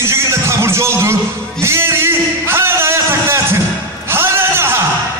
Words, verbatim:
Üçüncü günde taburcu oldu. Diğeri hala yatakta yatır. Hala daha.